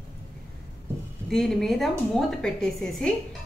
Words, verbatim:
దీని మీద మూత పెట్టేసేసి